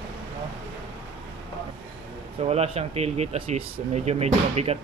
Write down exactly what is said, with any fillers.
So wala siyang tailgate assist, medyo medyo mabigat